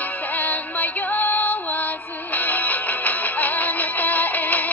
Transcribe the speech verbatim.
さまよわずあなたへ